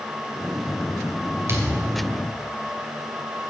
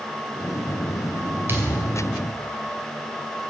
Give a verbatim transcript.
(no speech)